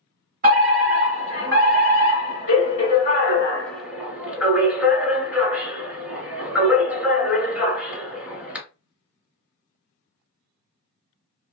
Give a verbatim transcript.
This is a fire alert. Await further instructions. Await further instructions.